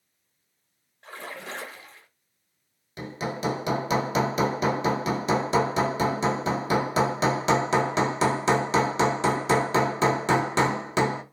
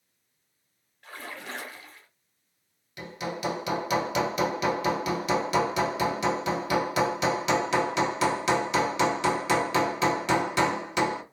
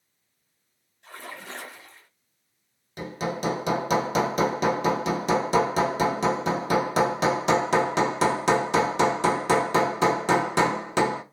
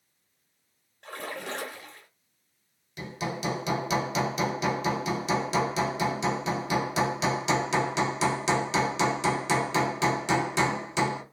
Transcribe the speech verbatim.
(no speech)